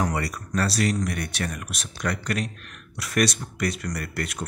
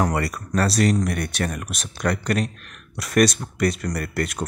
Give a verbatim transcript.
अस्सलाम वालेकुम नाज़रीन, मेरे चैनल को सब्सक्राइब करें और फेसबुक पेज पे मेरे पेज को